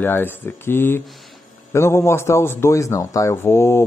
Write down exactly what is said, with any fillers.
Olhar esse daqui. Eu não vou mostrar os dois não, tá? Eu vou